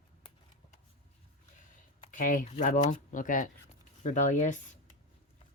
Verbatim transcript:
Okay, rebel. Look at rebellious.